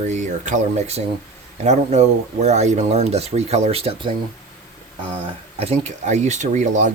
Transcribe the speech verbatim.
or color mixing. And I don't know where I even learned the three color step thing. Uh, I think I used to read a lot